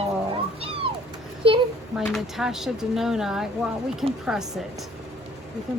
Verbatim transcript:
Oh, my Natasha Denona. Well, we can press it. We can